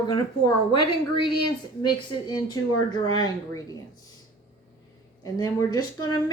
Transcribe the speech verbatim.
We're going to pour our wet ingredients, mix it into our dry ingredients. And then we're just going to